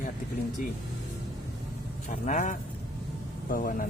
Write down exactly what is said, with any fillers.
hati kelinci, karena bahwa nanti